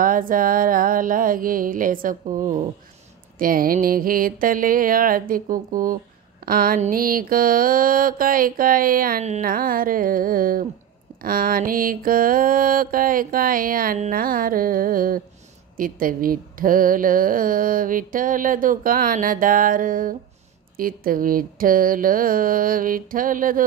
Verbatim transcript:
बाजाराला गेले सकू, त्याने घेतले हळदी कुकू, आणिक काय काय आणणार, आणिक काय काय आणणार, तिथं विठ्ठल विठ्ठल दुकानदार, तिथं विठ्ठल विठ्ठल